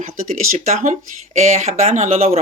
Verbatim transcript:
حطيت القش بتاعهم. حبانا للورا